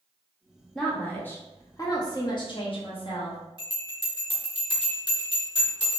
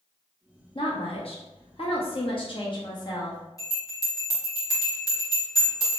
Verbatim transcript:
Not much. I don't see much change myself.